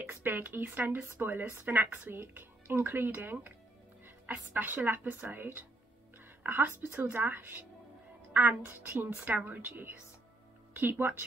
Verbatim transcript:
Six big EastEnders spoilers for next week, including a special episode, a hospital dash, and teen steroid use. Keep watching.